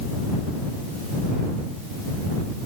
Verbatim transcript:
(no speech)